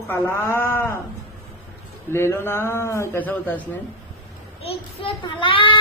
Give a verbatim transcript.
खाला ले लो ना, कैसा होता है इसमें एक से थाला।